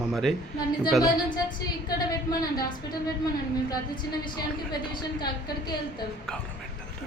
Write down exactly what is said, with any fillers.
మరి నిజామాబాద్ నుంచి వచ్చి ఇక్కడ పెట్టమనండి, హాస్పిటల్ పెట్టమనండి. మేము ప్రతి చిన్న విషయానికి పెద్ద విషయానికి అక్కడికే వెళ్తాం.